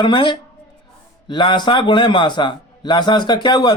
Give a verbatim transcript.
में लासा गुणे मासा, लासा इसका क्या हुआ?